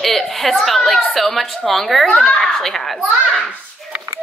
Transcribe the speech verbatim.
it has felt like so much longer than it actually has been.